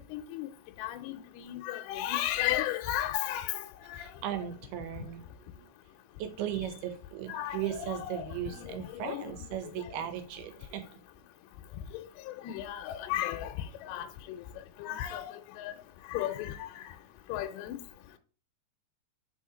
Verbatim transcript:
Thinking Italy, Greece, or maybe France. I'm torn. Italy has the food, Greece has the views, and France has the attitude. Yeah, and uh, the pastries. Uh, don't forget the croissant, croissants.